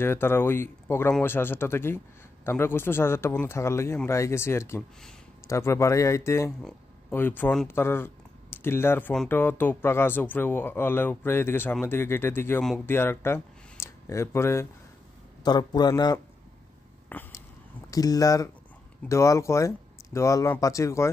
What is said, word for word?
যে তারা ওই প্রোগ্রাম হয় সাড়ে সাতটা থেকেই, আমরা কইছিল সাড়ে সাতটা পর্যন্ত থাকার লাগে আমরা আই গেছি আর কি। তারপরে বাড়াই আইতে ওই ফ্রন্ট তার কিল্লার ফ্রন্টেও তো রাখা আছে উপরে ওয়ালের উপরে, এদিকে সামনের দিকে গেটের দিকে মুখ দিয়ে আর একটা। এরপরে তার পুরানা কিল্লার দেওয়াল কয়, দেওয়াল পাঁচিল কয়,